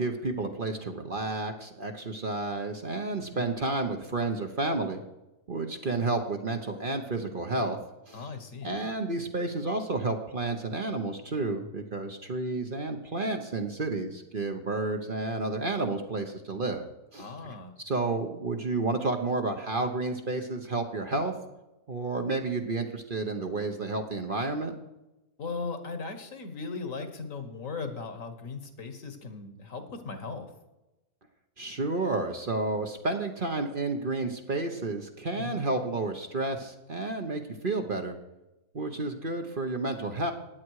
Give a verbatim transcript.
give people a place to relax, exercise, and spend time with friends or family, which can help with mental and physical health. Oh, I see. And these spaces also help plants and animals too, because trees and plants in cities give birds and other animals places to live. Ah. So, would you want to talk more about how green spaces help your health? Or maybe you'd be interested in the ways they help the environment? Well, I'd actually really like to know more about how green spaces can help with my health. Sure. So, spending time in green spaces can help lower stress and make you feel better, which is good for your mental health.